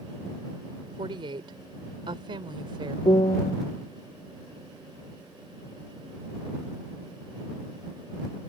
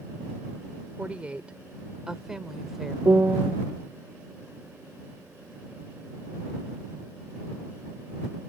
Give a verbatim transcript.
forty-eight. A Family Affair.